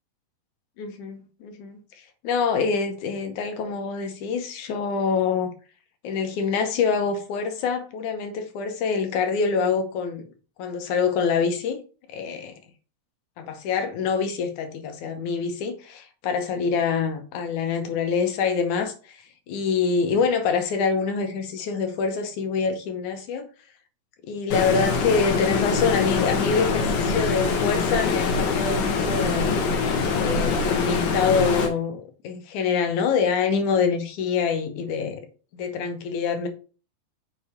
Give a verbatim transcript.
Ujú, ujú. No, eh, eh, tal como vos decís, yo en el gimnasio hago fuerza, puramente fuerza, y el cardio lo hago con, cuando salgo con la bici eh, a pasear, no bici estática, o sea, mi bici, para salir a, a la naturaleza y demás. Y, y bueno, para hacer algunos ejercicios de fuerza sí voy al gimnasio. Y la verdad que tenés razón, a mí, a mí el ejercicio de fuerza me ha cambiado mucho eh, en mi estado en general, ¿no? De ánimo, de energía y, y de, de tranquilidad mental.